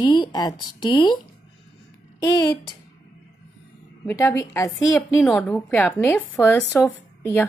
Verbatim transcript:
H T eight. बेटा अभी ऐसे ही अपनी नोटबुक पे आपने फर्स्ट ऑफ यहाँ